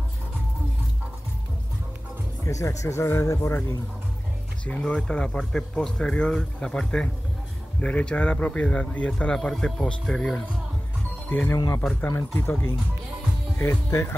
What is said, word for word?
que se accesa desde por aquí, siendo esta la parte posterior, la parte derecha de la propiedad, y esta la parte posterior. Tiene un apartamentito aquí. Este